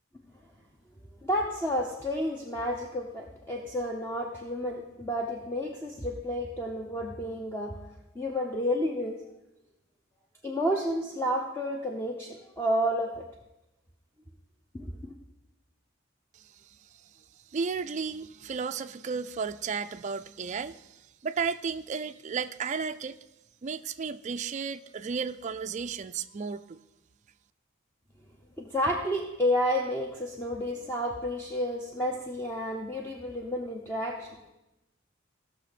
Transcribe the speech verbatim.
That's a strange magic of it. It's uh, not human, but it makes us reflect on what being a human really is. Emotions, laughter, connection, all of it. Weirdly philosophical for a chat about A I, but I think it like I like it makes me appreciate real conversations more too. Exactly, A I makes us notice how precious, messy, and beautiful human interaction.